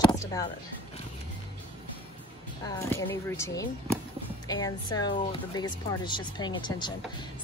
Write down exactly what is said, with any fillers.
just about uh, any routine. And so the biggest part is just paying attention.